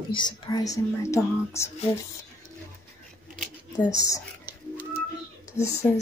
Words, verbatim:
be surprising my dogs with this. This is